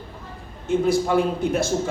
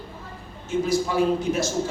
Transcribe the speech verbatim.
iblis paling tidak suka